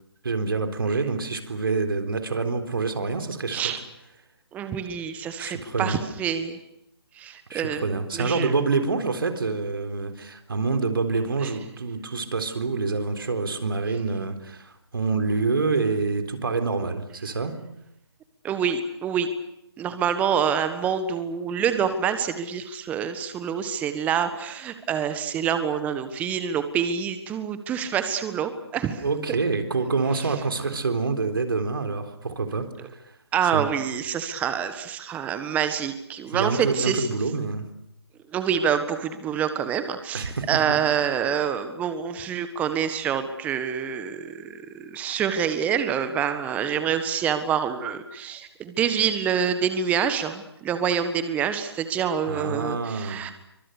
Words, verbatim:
J'aime bien la plongée, donc si je pouvais euh, naturellement plonger sans rien, ça serait chouette. Oui, ça Je serait suis preneur. parfait. Je suis Heu, preneur. C'est un genre de je Bob l'éponge en fait, euh, un monde de Bob l'éponge où tout, tout se passe sous l'eau, où les aventures sous-marines euh, ont lieu et tout paraît normal, c'est ça? oui, oui. Normalement, heu, un monde où le normal, c'est de vivre s sous l'eau. C'est là, heu, c'est là où on a nos villes, nos pays, tout tout se passe sous l'eau. Ok, co- commençons à construire ce monde dès demain alors, pourquoi pas? Ça Ah me- oui, ce sera ce sera magique. Il y Bah, a en un fait, peu, un c'est peu de boulot, mais oui, bah, beaucoup de boulot quand même. Heu, bon, vu qu'on est sur du surréel, heu, ben, j'aimerais aussi avoir le des villes, heu, des nuages, le royaume des nuages, c'est-à-dire, heu, ah.